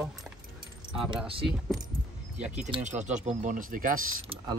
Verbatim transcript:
Abra así. Y aquí tenemos los dos bombones de gas.